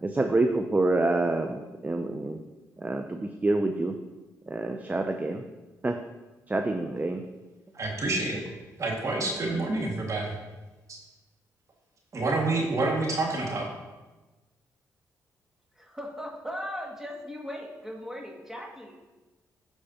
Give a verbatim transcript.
It's so grateful for uh, um, uh, to be here with you, uh, chat again, chatting again. I appreciate it. Likewise. Good morning, everybody. What are we What are we talking about? Just you wait. Good morning, Jackie.